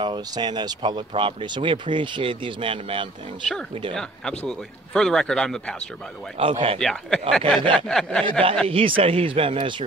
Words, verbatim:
saying that it's public property. So we appreciate these man-to-man things. Sure. We do. Yeah, absolutely. For the record, I'm the pastor, by the way. Okay. Oh, yeah. Okay. That, that, he said he's been a minister